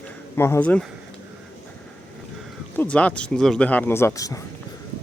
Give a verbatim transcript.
магазин. Тут затишно, завжди гарно затишно.